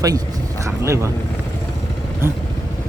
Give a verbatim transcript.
ไปขาดเลยวะ